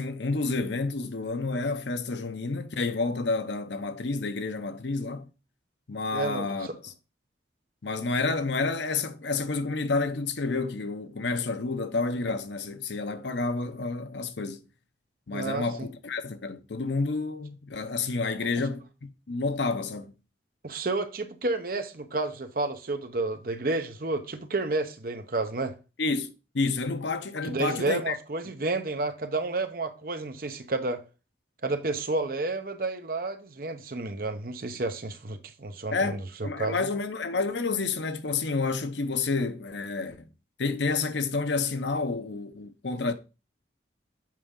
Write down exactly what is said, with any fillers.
Um, um dos eventos do ano é a festa junina, que é em volta da, da, da matriz, da igreja matriz lá. É, não, só- Mas, mas não era, não era essa, essa coisa comunitária que tu descreveu, que o comércio ajuda, tal, é de graça, né? Você, você ia lá e pagava a- as coisas. Mas era ah, uma sim. puta festa, cara. Todo mundo, a- assim, a igreja lotava, sabe? O seu é tipo quermesse, no caso, você fala, o seu do- da, da igreja, sua, tipo quermesse daí, no caso, né? Isso, isso, é no pátio, é Que no daí eles pátio da levam as igreja. coisas e vendem lá, cada um leva uma coisa, não sei se cada, cada pessoa leva, daí lá eles vendem, se eu não me engano. Não sei se é assim que funciona É, no seu é mais caso. ou menos, é mais ou menos isso, né? Tipo assim, eu acho que você é, tem, tem essa questão de assinar o, o, o contrato